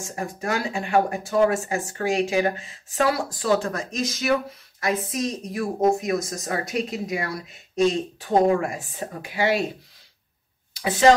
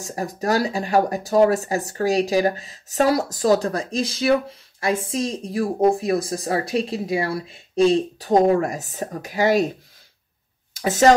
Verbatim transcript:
have done and how a Taurus has created some sort of an issue. I see you, Ophiuchus, are taking down a Taurus, okay? So